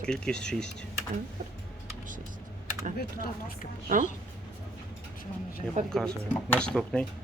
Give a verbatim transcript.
Кількість шість. шість. А ви тут трошки. Я показую. Наступний.